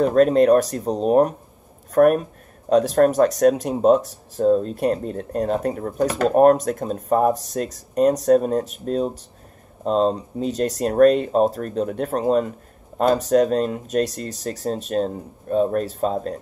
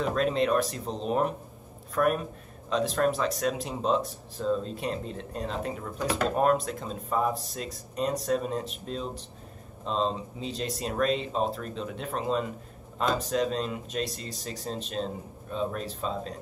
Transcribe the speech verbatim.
The ready-made R C Velorum frame. Uh, this frame's like seventeen bucks, so you can't beat it. And I think the replaceable arms, they come in five, six, and seven inch builds. Um, me, J C, and Ray, all three build a different one. I'm seven, J C six inch, and uh, Ray's five inch.